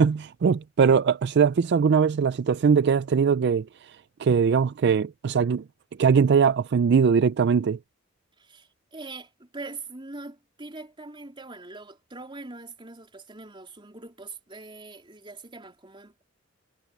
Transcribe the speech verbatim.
Pero, pero, ¿se te has visto alguna vez en la situación de que hayas tenido que, que digamos que, o sea, que, que alguien te haya ofendido directamente? Eh, pues no directamente, bueno, lo otro bueno es que nosotros tenemos un grupo, de, ya se llaman como